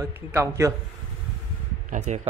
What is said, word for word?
Kiến công chưa? À, chưa có.